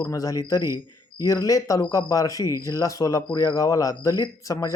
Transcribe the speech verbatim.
पूर्ण झाली तरी इरले तालुका बार्शी जिल्हा सोलापूर या गावाला दलित समाजा